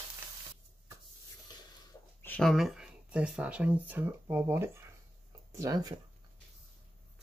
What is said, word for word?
上面再撒上一层薄薄的孜然粉。